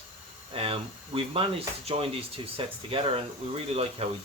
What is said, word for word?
Um, we've managed to join these two sets together, and we really like how we